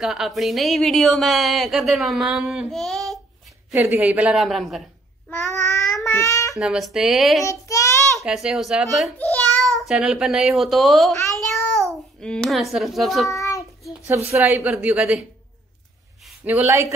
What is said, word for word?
अपनी नई वीडियो में। कर दे मामा, फिर दिखाई, पहला राम राम कर। मामा नमस्ते, कैसे हो सब? चैनल पर नए हो तो सब सब सब्सक्राइब कर दियो, कह दे, लाइक